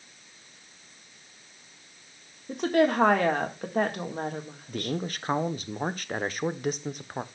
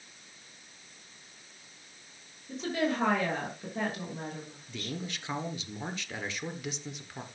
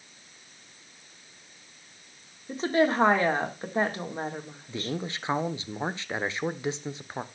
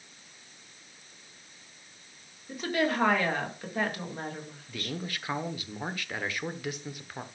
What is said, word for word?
It's a bit high up, but that don't matter The much. English columns marched at a short distance apart.